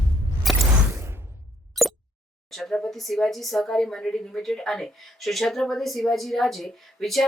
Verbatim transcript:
છત્રપતિ શિવાજી સહકારી મંડળી લિમિટેડ અને શ્રી છત્રપતિ શિવાજી રાજે વિચાર